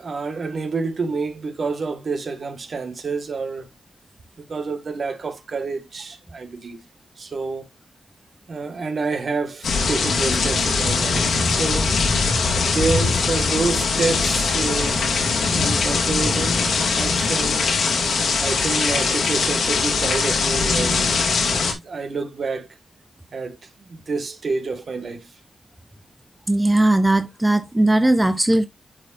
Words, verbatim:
are unable to make because of their circumstances or because of the lack of courage, I believe. So, uh, and I have taken those steps in my life. So, there, for those steps uh, in comparison, actions, I think that it is such a good side of me when I look back at this stage of my life. Yeah, that that that is absolutely